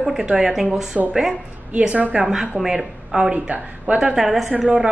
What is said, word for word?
porque todavía tengo sope y eso es lo que vamos a comer ahorita. Voy a tratar de hacerlo rápido